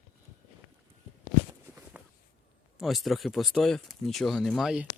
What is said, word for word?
Ось трохи постояв, нічого немає.